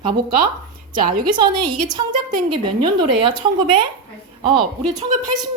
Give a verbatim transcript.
봐볼까? 자, 여기서는 이게 창작된 게 몇 년도래요? 천구백? 어, 우리 천구백팔십